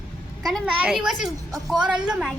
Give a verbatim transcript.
కానీ Maggi versus కోరల్లో Maggi